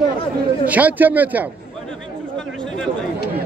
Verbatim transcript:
شحال الثمن تاعو؟